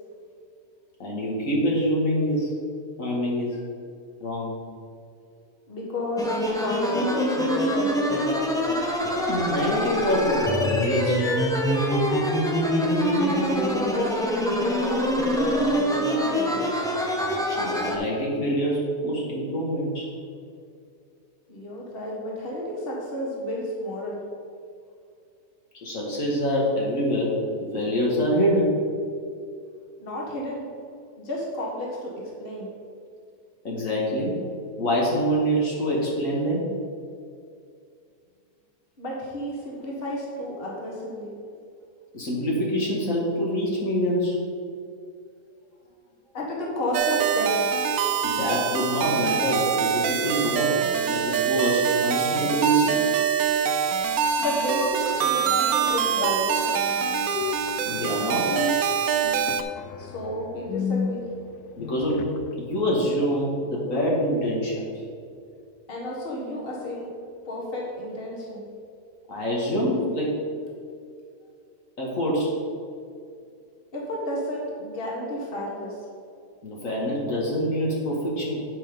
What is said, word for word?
And you keep assuming his farming is wrong. Because I can't prove it myself. ninety percent accuracy. Highlighting failures post improvements. You're right, but highlighting success builds moral. So successes are everywhere, failures are hidden. Not hidden, just complex to explain. Exactly. Why someone needs to explain them? But he simplifies too aggressively. The simplifications help to reach millions. At the cost of depth. That would not matter if the people know like the worst unstable disease. But basics need to be treated biological. They are not So we disagree. because of you assume the bad intentions. And also you assume perfect intention. I assume like efforts. Effort doesn't guarantee fairness. The fairness doesn't need perfection.